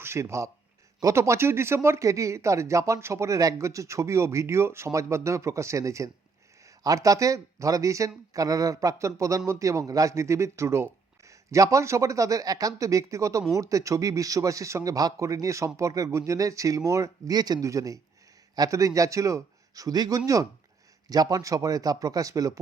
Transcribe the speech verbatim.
খুশির ভাব। গত পাঁচই ডিসেম্বর কেটি তার জাপান সফরের একগুচ্ছ ছবি ও ভিডিও সমাজ মাধ্যমে প্রকাশ্যে এনেছেন, আর তাতে ধরা দিয়েছেন কানাডার প্রাক্তন প্রধানমন্ত্রী এবং রাজনীতিবিদ ট্রুডো। জাপান সফরে তাদের একান্ত ব্যক্তিগত মুহূর্তের ছবি বিশ্ববাসীর সঙ্গে ভাগ করে নিয়ে সম্পর্কের গুঞ্জনে শিলমোহর দিয়েছেন দুজনেই। এতদিন যা ছিল শুধুই গুঞ্জন, জাপান সফরে তা প্রকাশ পেল